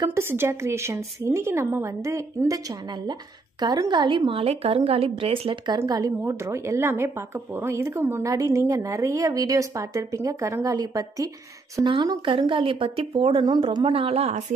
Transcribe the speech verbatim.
Welcome to Suja creations. இன்றைக்கி நம்ம வந்து இந்த சேனலில் கருங்காலி மாலை, கருங்காலி பிரேஸ்லெட், கருங்காலி மோதிரம் எல்லாமே பார்க்க போகிறோம். இதுக்கு முன்னாடி நீங்கள் நிறைய வீடியோஸ் பார்த்துருப்பீங்க கருங்காலி பற்றி. ஸோ நானும் கருங்காலியை பற்றி போடணும்னு ரொம்ப நாளாக ஆசை